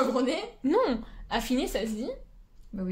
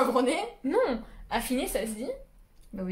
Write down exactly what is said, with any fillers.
Chevronné? Non. Affiné, ça se dit?